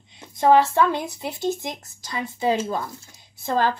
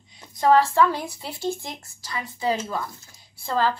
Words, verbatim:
So our sum is fifty-six times thirty-one. So our